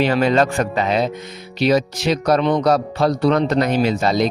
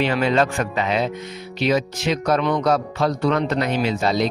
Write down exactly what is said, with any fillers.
हमें लग सकता है कि अच्छे कर्मों का फल तुरंत नहीं मिलता, लेकिन